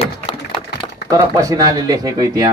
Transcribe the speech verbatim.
तर पसिनाले लेखेको इतिहास